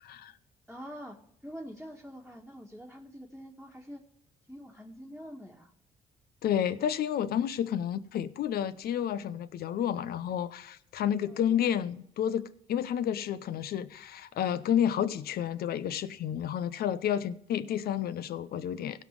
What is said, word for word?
啊，如果你这样说的话，那我觉得他们这个蒸鲜糕还是挺有含金量的呀。对，但是因为我当时可能腿部的肌肉啊什么的比较弱嘛，然后它那个跟练多的，因为它那个是可能是，呃，跟练好几圈，对吧？一个视频，然后呢跳到第二圈、第第三轮的时候，我就有点